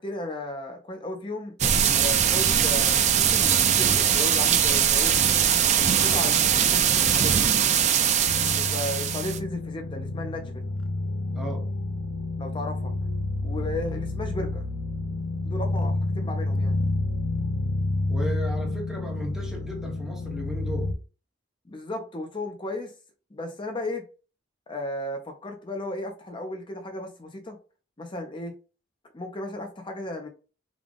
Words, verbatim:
حاجتين أنا كويس أوي فيهم آآ حوار الإيطالية بتنزل في زبدة اللي اسمها الناتشفيل آه. لو تعرفها، والسماش برجر، دول أقوى حاجتين باعملهم يعني. وعلى فكرة بقى منتشر جدًا في مصر اليومين دول. بالضبط، وسوقهم كويس، بس أنا بقى إيه، آآ فكّرت بقى اللي هو إيه، أفتح الأول كده حاجة بس بسيطة، مثلًا إيه، ممكن مثلًا أفتح حاجة زي